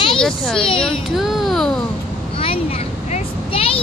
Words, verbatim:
the turtle too.